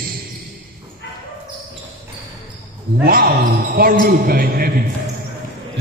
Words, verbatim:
Wow, Farooq, I have it.